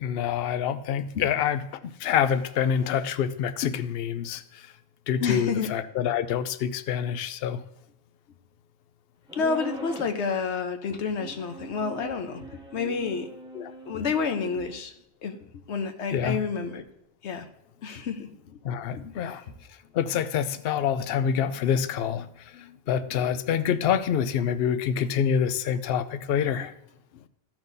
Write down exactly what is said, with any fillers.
No, I don't think I haven't been in touch with Mexican memes due to the fact that I don't speak Spanish. So No, but it was like a an international thing. Well, I don't know. Maybe they were in English. If when I I yeah. remember. Yeah. All right. Well, looks like that's about all the time we got for this call. But uh, it's been good talking with you. Maybe we can continue this same topic later.